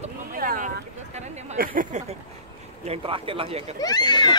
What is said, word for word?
Mamanya kita sekarang dia marah. Yang terakhir lah yang ketiga.